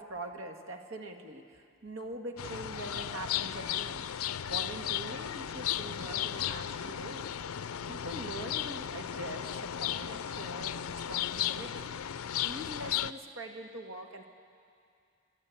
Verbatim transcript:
progress, definitely. No big thing will happen just volunteering teachers doing nothing actually. People learn to adjust and responsibility. These lessons spread into work and